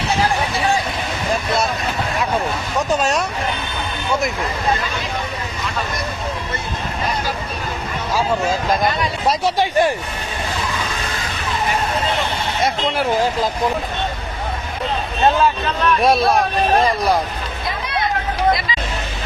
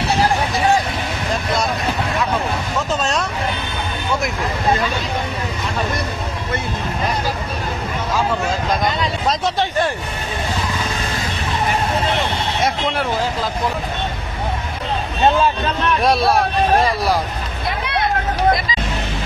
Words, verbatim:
এক লাখ আঠারো। কত ভাইয়া? কত হয়েছে? আঠারো। আঠারো এক লাখ আঠারো। ভাই কত হয়েছে? এক পনেরো। এক লাখ পনেরো। দেড় লাখ দেড় লাখ দেড় লাখ